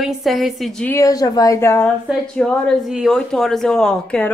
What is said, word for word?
Eu encerro esse dia, já vai dar sete horas e oito horas eu, ó, quero